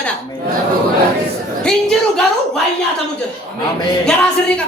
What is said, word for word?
Hinjiru garuu waayyaa tamu jira. Garaa sirrii qaba.